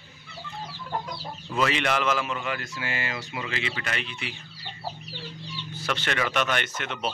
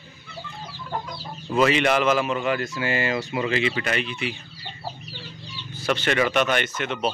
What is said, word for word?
वही लाल वाला मुर्गा जिसने उस मुर्गे की पिटाई की थी। सबसे डरता था इससे तो बहुत।